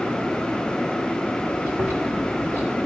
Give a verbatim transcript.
(no speech)